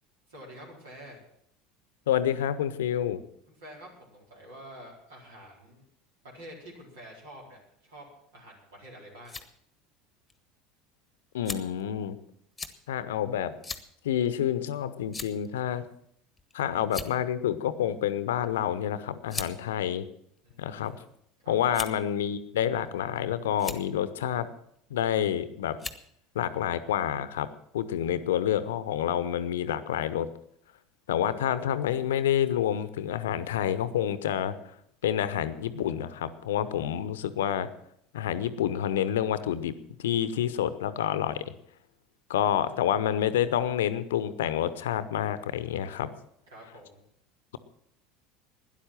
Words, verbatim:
สวัสดีครับคุณแฟร์สวัสดีครับคุณฟิลคุณแฟร์ครับผมสงสัยว่าอาหารประเทศที่คุณแฟร์ชอบเนี่ยชอบอาหารของประเทศอะไรบ้างอืมถ้าเอาแบบที่ชื่นชอบจริงๆถ้าถ้าเอาแบบมากที่สุดก็คงเป็นบ้านเราเนี่ยแหละครับอาหารไทยอืนะครับมครับเพราะว่ามันมีได้หลากหลายแล้วก็มีรสชาติได้แบบหลากหลายกว่าครับพูดถึงในตัวเลือกข้อของเรามันมีหลากหลายรสแต่ว่าถ้าถ้าไม่ไม่ได้รวมถึงอาหารไทยก็คงจะเป็นอาหารญี่ปุ่นนะครับเพราะว่าผมรู้สึกว่าอาหารญี่ปุ่นเขาเน้นเรื่องวัตถุดิบที่ที่สดแล้วก็อร่อย ก็แต่ว่ามันไม่ได้ต้องเน้นปรุงแต่งรสชาติมากอะไรอย่างเงี้ยครับครับผม